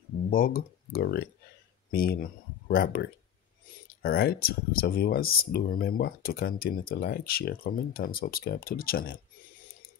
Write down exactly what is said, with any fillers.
Buggery mean robbery. Alright, so viewers, do remember to continue to like, share, comment, and subscribe to the channel.